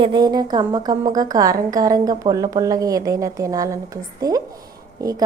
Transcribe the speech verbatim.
ఏదైనా కమ్మ కమ్మగా కారం కారంగా పొల్ల పొల్లగా ఏదైనా తినాలనిపిస్తే ఈ